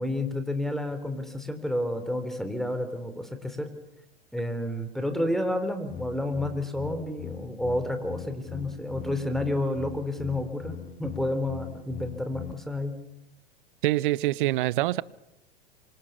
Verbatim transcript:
Muy entretenida la conversación, pero tengo que salir ahora, tengo cosas que hacer. Em, pero otro día hablamos, o hablamos más de zombies o, o otra cosa, quizás, no sé, otro escenario loco que se nos ocurra. Podemos ah, inventar más cosas ahí. Sí, sí, sí, sí, nos estamos